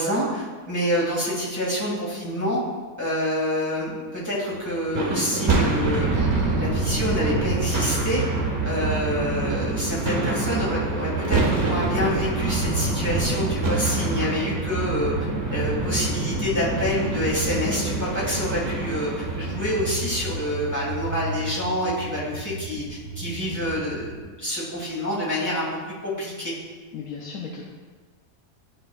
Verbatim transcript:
Mais euh, dans cette situation de confinement, euh, peut-être que si le, la visio n'avait pas existé, euh, certaines personnes auraient, auraient peut-être moins bien vécu cette situation. Tu vois, s'il n'y avait eu que euh, possibilité d'appel, de S M S, tu crois pas que ça aurait pu euh, jouer aussi sur le, bah, le moral des gens et puis bah, le fait qu'ils qu'ils vivent euh, ce confinement de manière un peu plus compliquée? Mais bien sûr, mais tout.